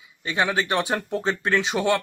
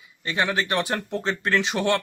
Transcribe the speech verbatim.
এখানে দেখতে পাচ্ছেন পকেট প্রিন্ট সহ